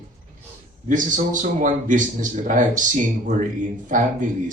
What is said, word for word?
This is also one business that I have seen wherein families